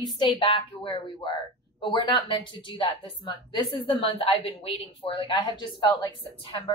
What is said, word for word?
we stay back where we were. But we're not meant to do that this month. This is the month I've been waiting for. Like, I have just felt like September